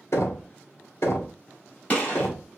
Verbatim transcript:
(no speech)